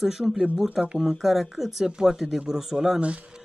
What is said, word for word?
să-și umple burta cu mâncarea cât se poate de grosolană